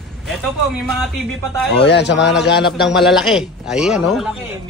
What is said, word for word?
Ito po, may mga T V pa tayo. Oh, yan, sa mga naghahanap ng malalaki. Ayan, oh. Malalaki.